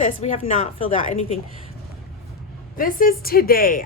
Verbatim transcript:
this, we have not filled out anything. This is today.